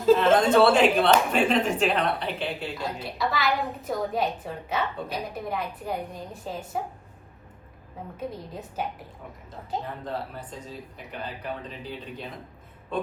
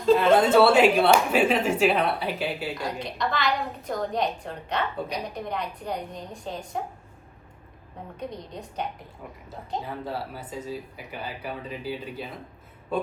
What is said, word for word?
ചോദ്യം അയക്കുക. കാണാം. അപ്പൊ ആദ്യം നമുക്ക് ചോദ്യം അയച്ചു കൊടുക്കാം. എന്നിട്ട് ഇവർ അയച്ചു കഴിഞ്ഞതിന് ശേഷം നമുക്ക് വീഡിയോ സ്റ്റാർട്ട് ചെയ്യാം. മെസ്സേജ് അയക്കാൻ വേണ്ടി റെഡി ആയിട്ടിരിക്കുകയാണ്.